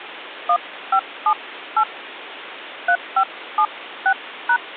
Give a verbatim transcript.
(no speech)